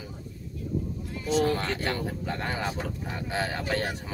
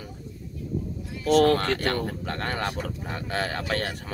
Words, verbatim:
Oh, sama gitu. Yang belakangan lapor belakang, eh, apa ya sama